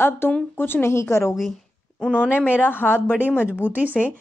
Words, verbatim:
अब तुम कुछ नहीं करोगी। उन्होंने मेरा हाथ बड़ी मजबूती से